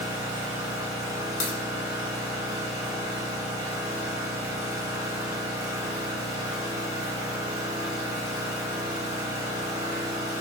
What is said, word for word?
(no speech)